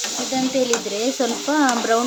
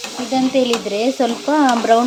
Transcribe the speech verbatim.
ಇದಂತ ಹೇಳಿದರೆ ಸ್ವಲ್ಪ ಬ್ರೌನ್